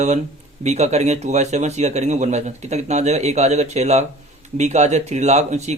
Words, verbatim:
Seven, B का करेंगे two by seven, सी का करेंगे वन बाई सेवन। कितना कितना आ जाएगा, एक आ जाएगा छह लाख, बी का आ जाएगा थ्री लाख, सी